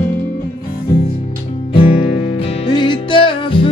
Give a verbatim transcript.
(no speech)